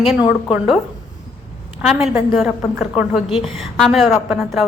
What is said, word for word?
ಹಂಗೆ ನೋಡಿಕೊಂಡು ಆಮೇಲೆ ಬಂದು ಅವ್ರ ಅಪ್ಪನ ಕರ್ಕೊಂಡು ಹೋಗಿ ಆಮೇಲೆ ಅವ್ರ ಅಪ್ಪನ ಹತ್ರ